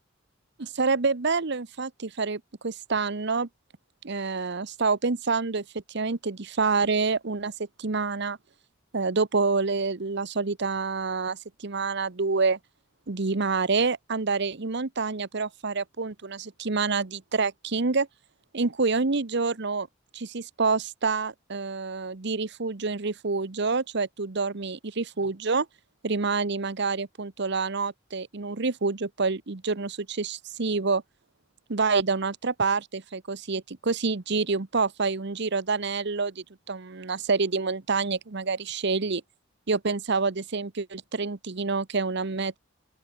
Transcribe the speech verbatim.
Sarebbe bello infatti fare quest'anno, ehm, stavo pensando effettivamente di fare una settimana, ehm, dopo le la solita settimana due di mare, andare in montagna, però fare appunto una settimana di trekking, in cui ogni giorno ci si sposta, ehm, di rifugio in rifugio, cioè tu dormi in rifugio, rimani magari appunto la notte in un rifugio e poi il il giorno successivo vai da un'altra parte e fai così e ti così giri un po', fai un giro ad anello di tutta una serie di montagne che magari scegli. Io pensavo ad esempio il Trentino che è una me